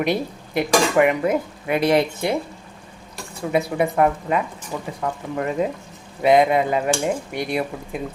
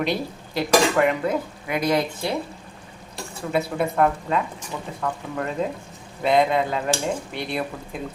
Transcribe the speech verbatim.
இப்படி கெட்டி குழம்பு ரெடி ஆயிடுச்சு. சுட சுட சாப்பிடலாம். போட்டு சாப்பிடும் பொழுது வேறு லெவலு. வீடியோ பிடிச்சிருந்து